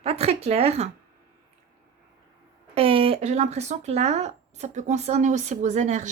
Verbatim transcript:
pas très clair. Et j'ai l'impression que là, ça peut concerner aussi vos énergies.